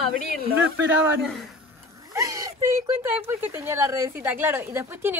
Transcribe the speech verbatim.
abrirlo. No esperaban. Me di cuenta después que tenía la redecita, claro. Y después tiene